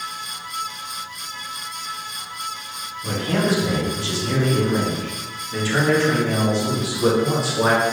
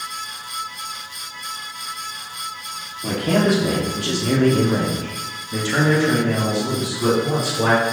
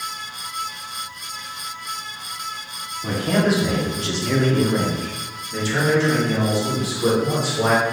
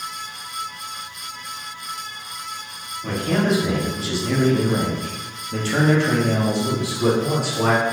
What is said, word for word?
When a camp is made, which is nearly in range, they turn their training animals loose, who at once black